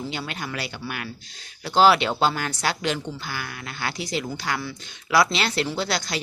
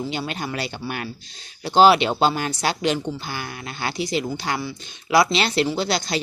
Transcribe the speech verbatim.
ยังไม่ทำอะไรกับมันแล้วก็เดี๋ยวประมาณสักเดือนกุมภานะคะที่เสลุงทำล็อตเนี้ยเสลุงก็จะข